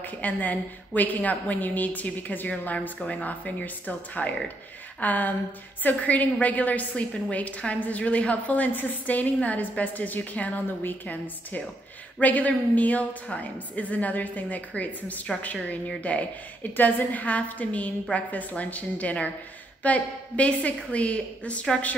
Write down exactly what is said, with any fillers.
and then waking up when you need to because your alarm's going off and you're still tired. Um, so creating regular sleep and wake times is really helpful, and sustaining that as best as you can on the weekends too. Regular meal times is another thing that creates some structure in your day. It doesn't have to mean breakfast, lunch, and dinner, but basically the structure